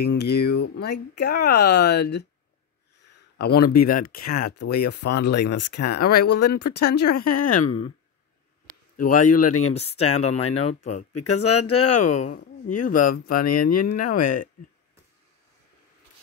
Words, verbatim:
You, my God. I want to be that cat, the way you're fondling this cat. All right, well then pretend you're him. Why are you letting him stand on my notebook? Because I do. You love Bunny and you know it.